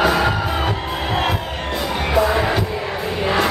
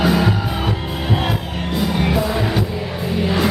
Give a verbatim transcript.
(no speech)